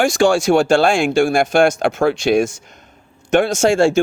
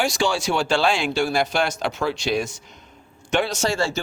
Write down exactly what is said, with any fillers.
Most guys who are delaying doing their first approaches don't say they do